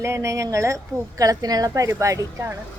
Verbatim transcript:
തന്നെ ഞങ്ങൾ പൂക്കളത്തിനുള്ള പരിപാടിക്കാണ്